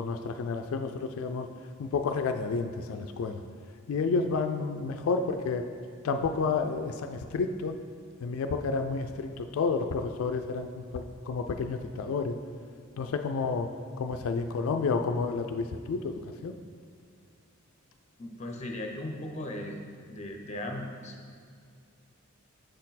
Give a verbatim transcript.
Nuestra generación, nosotros íbamos un poco regañadientes a la escuela. Y ellos van mejor porque tampoco es tan estricto. En mi época era muy estricto todo, los profesores eran como pequeños dictadores. No sé cómo, cómo es allí en Colombia o cómo la tuviste tú, tu educación. Pues diría que un poco de, de, de ambas.